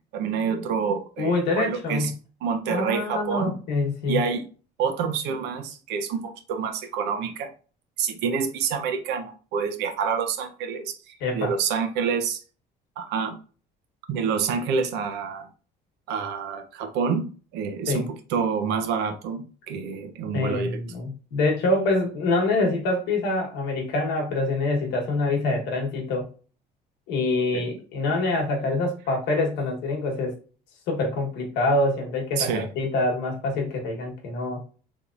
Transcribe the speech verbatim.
También hay otro Muy eh, pueblo derecho. que es Monterrey, Ah, Japón. ok, Y sí. hay otra opción más que es un poquito más económica. Si tienes visa americana, puedes viajar a Los Ángeles y de Epa. Los Ángeles, ajá, de Los Ángeles a, a Japón eh, es un Sí. poquito más barato que un vuelo Sí, directo. no. De hecho, pues no necesitas visa americana, pero sí necesitas una visa de tránsito. Y, y no, nea, sacar esos papeles con los gringos es súper complicado, siempre hay que sacar Sí, citas, más fácil que te digan que no.